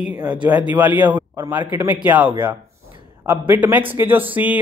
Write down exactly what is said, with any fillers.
जो है दिवालिया हुई और मार्केट में क्या हो गया। अब बिटमैक्स के जो सी